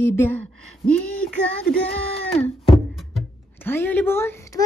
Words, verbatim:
тебя никогда. Твоя любовь, твоя